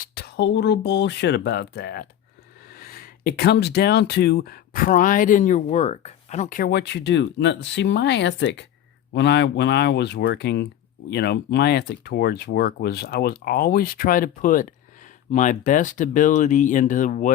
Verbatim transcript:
total bullshit about that. It comes down to pride in your work. I don't care what you do. Now, see, my ethic when I when I was working, you know, my ethic towards work was I was always try to put my best ability into what